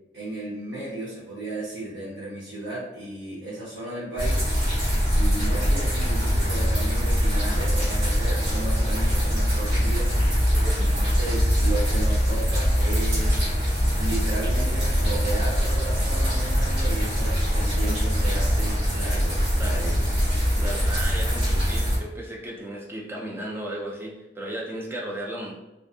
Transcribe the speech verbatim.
en el medio, se podría decir, de entre mi ciudad y esa zona del país. Y aquí decimos un poquito de caminos vecinales o carreteras, son básicamente zonas por ríos. Entonces, lo que nos toca es literalmente rodear toda la zona manejando y eso con tiempo se hace largo. Vale. No, ah, ya te entendí. Yo pensé que tienes que ir caminando o algo así, pero ya tienes que rodear la,